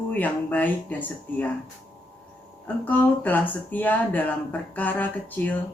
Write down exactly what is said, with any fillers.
yang baik dan setia. Engkau telah setia dalam perkara kecil,